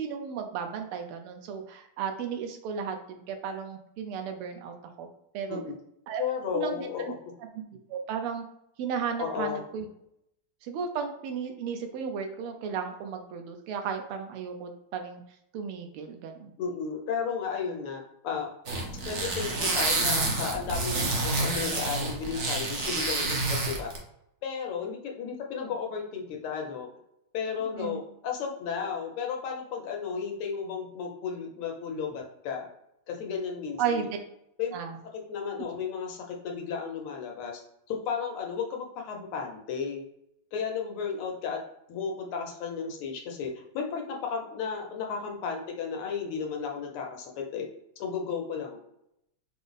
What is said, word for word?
Sinong magbabantay gano'n. So, ah, tiniis ko lahat 'yun kaya parang 'yun nga na-burnout ako. Pero, Mm. ah, ewan ko Pero lang din talaga oo. sa sarili ko parang hinahanap-hanap Oo. ko 'yung siguro parang pini inisip ko 'yung worth ko kailangan kong mag-produce kaya kahit parang ayoko pa ring tumigil gano'n. Mm, pero nga ayun nga, pa siyempre thankful tayo na sa ang dami ng responsibilidad na binigay sa'yo ng sinigaw 'di ba? Pero hindi ki hindi sa pinag-o-overthink kita 'no, pero Mm. 'no, as of now, pero paano 'pag ano hinihintay mo bang mapul mapulubat ka? Kasi ganiyan minsan Ay 'di ba? May mga na. sakit naman, oo, may mga sakit na biglaang lumalabas. So parang ano, huwag kang magpakampante. Kaya nabu-burnout ka at pumupunta ka sa ganiyang stage kasi may part na pakam na nakakampante ka na, "Ay hindi naman ako nagkakasakit, eh, so go-go ko lang."